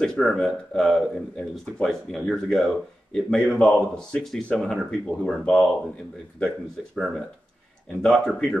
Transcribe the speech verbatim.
experiment, uh, and, and it was took place you know years ago. It may have involved the sixty-seven hundred people who were involved in, in, in conducting this experiment. And Doctor Peter